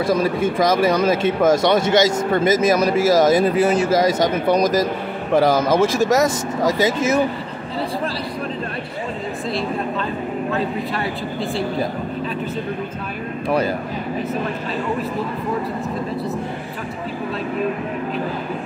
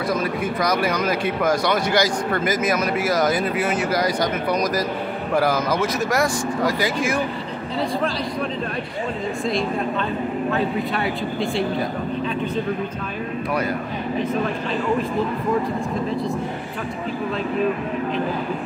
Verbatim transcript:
I'm going to keep traveling. I'm going to keep, uh, as long as you guys permit me, I'm going to be uh, interviewing you guys, having fun with it. But um, I wish you the best. Uh, thank you. And I just, I just wanted to, I just wanted to say that I'm, I retired too. They say yeah. actors never retire. Oh yeah. And so like I always look forward to these conventions, talk to people like you, and